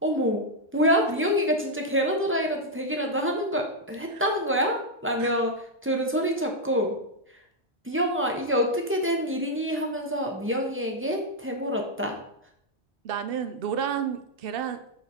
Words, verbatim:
어머, 뭐야? 미영이가 진짜 계란 후라이라도 되기라도 하는 거 했다는 거야? 라며 둘은 소리쳤고 미영아 이게 어떻게 된 일이니? 하면서 미영이에게 되물었다. 나는 노란 계란